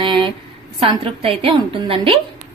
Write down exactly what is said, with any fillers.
సంతృప్తి అయితే ఉంటుందండి.